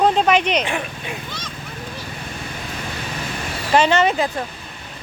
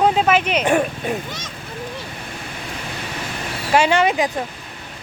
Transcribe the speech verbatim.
कोणते पाहिजे? काय नाव आहे त्याचं?